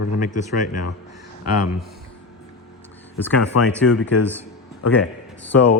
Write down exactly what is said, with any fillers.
We're gonna make this right now. Um, it's kind of funny too because, okay, so